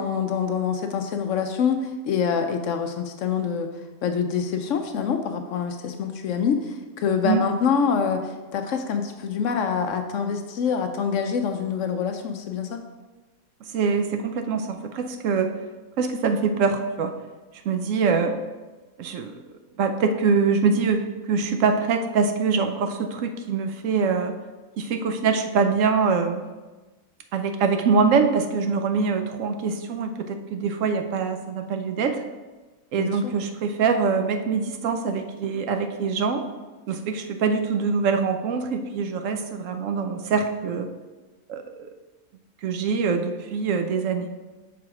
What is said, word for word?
dans dans dans dans cette ancienne relation et heu et tu as ressenti tellement de, bah, de déception finalement par rapport à l'investissement que tu y as mis que, bah, Mmh. maintenant, heu, tu as presque un petit peu du mal à à t'investir, à t'engager dans une nouvelle relation, c'est bien ça? C'est c'est complètement ça. En fait, presque, presque ça me fait peur, tu vois? Je me dis, heu, je bah, peut-être que je me dis, heu, que je suis pas prête parce que j'ai encore ce truc qui me fait, heu, qui fait qu'au final je suis pas bien, heu, avec avec moi-même parce que je me remets, heu, trop en question et peut-être que des fois il y a pas ça n'a pas lieu d'être et Bien donc sûr. heu, je préfère, heu, mettre mes distances avec les avec les gens. Donc ça fait que je fais pas du tout de nouvelles rencontres et puis je reste vraiment dans mon cercle, heu, que j'ai, heu, depuis, heu, des années.